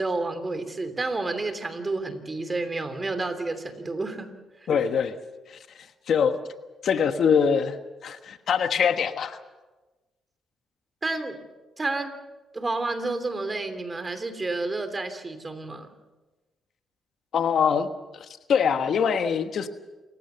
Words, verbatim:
有玩过一次，但我们那个强度很低，所以没有没有到这个程度。对对，就这个是它的缺点啊。但它滑完之后这么累，你们还是觉得乐在其中吗？哦、呃，对啊，因为就是